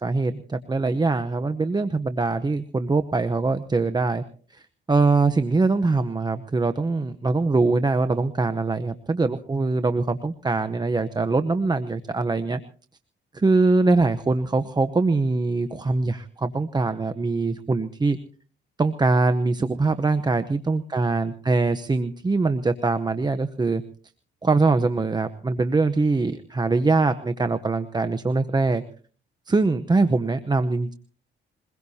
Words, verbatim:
สาเหตุจากหลายๆอย่างครับมันเป็นเรื่องธรรมดาที่คนทั่วไปเขาก็เจอได้เอ่อสิ่งที่เราต้องทำอะครับคือเราต้องเราต้องรู้ให้ได้ว่าเราต้องการอะไรครับถ้าเกิดว่าคือเรามีความต้องการเนี่ยนะอยากจะลดน้ำหนักอยากจะอะไรเงี้ยคือหลายๆคนเขาเขาก็มีความอยากความต้องการนะครับมีหุ่นที่ต้องการมีสุขภาพร่างกายที่ต้องการแต่สิ่งที่มันจะตามมาได้ยากก็คือความสม่ำเสมอครับมันเป็นเรื่องที่หาได้ยากในการออกกำลังกายในช่วงแรกๆ ซึ่งถ้าให้ผมแนะนำจริง